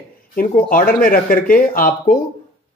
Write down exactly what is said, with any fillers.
इनको ऑर्डर में रख करके आपको